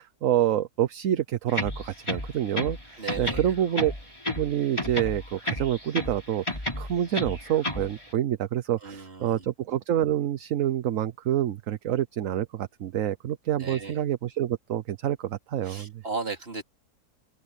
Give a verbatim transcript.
어 없이 이렇게 돌아갈 것 같지는 않거든요. 네 네네. 그런 부분에 충분히 이제 그 가정을 꾸리더라도 큰 문제는 없어 보여 보입니다. 그래서 어 음. 쪼끔 걱정하시는 것만큼 그렇게 어렵지는 않을 것 같은데 그렇게 한번 네. 생각해 보시는 것도 괜찮을 것 같아요. 네. 아 네. 근데